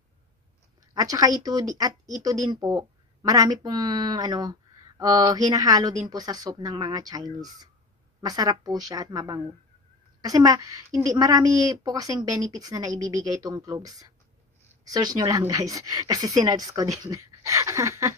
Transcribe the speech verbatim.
At saka ito, at ito din po, marami pong ano, uh, hinahalo din po sa soup ng mga Chinese. Masarap po siya at mabango. Kasi ma, hindi, marami po kasing benefits na naibibigay itong cloves. Search nyo lang guys. Kasi sinerch ko din.